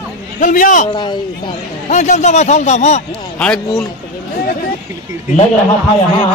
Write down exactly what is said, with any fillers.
चल भैया हाँ चलता मैं चलता वहाँ लग रहा था यहाँ